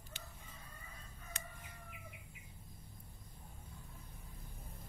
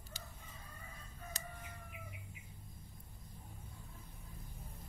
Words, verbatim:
(no speech)